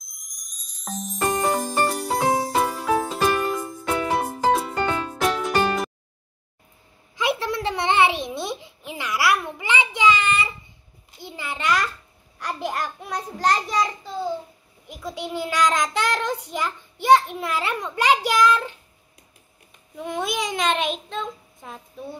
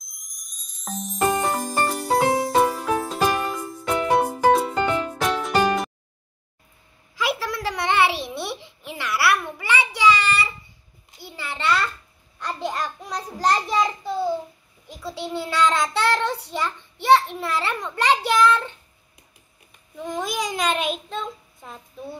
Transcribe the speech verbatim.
Hai teman-teman, hari ini Inara mau belajar. Inara, adik aku masih belajar tuh. Ikutin Inara terus ya. Yuk Inara mau belajar. Nunggu ya Inara hitung. Satu,